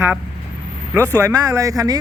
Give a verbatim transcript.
ครับรถสวยมากเลยคันนี้